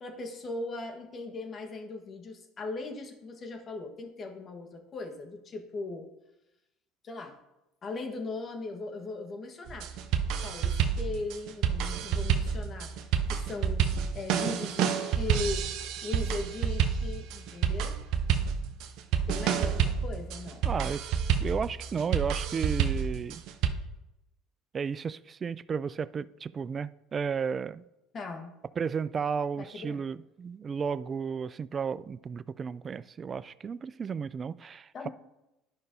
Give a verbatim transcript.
para a pessoa entender mais ainda o vídeo, além disso que você já falou? Tem que ter alguma outra coisa? Do tipo, sei lá, além do nome, eu vou, eu vou, eu vou mencionar. Eu vou mencionar que são é, vídeos de Wizardit, entendeu? Tem mais alguma coisa? Não? Ah, eu, eu acho que não. Eu acho que é isso, é suficiente para você, tipo, né? É... Tá. Apresentar o tá estilo logo assim para um público que não conhece. Eu acho que não precisa muito, não. Tá.